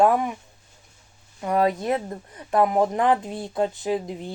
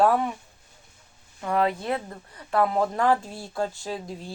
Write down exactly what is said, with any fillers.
Там є там одна двійка чи дві.